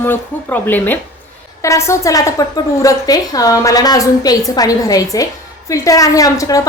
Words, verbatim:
त्यामुळे खूप प्रॉब्लेम आहे. तर असं चला आता पटपट उरकते. मला ना अजून प्यायचं पाणी भरायचं आहे. फिल्टर आहे आमच्याकडे